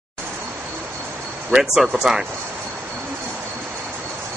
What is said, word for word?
Red circle time.